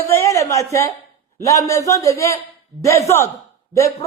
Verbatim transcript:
réveillez le matin, la maison devient désordre. Des